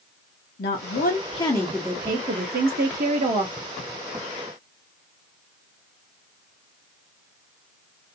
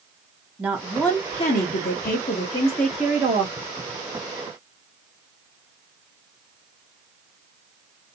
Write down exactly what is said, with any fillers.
Not one penny did they pay for the things they carried off.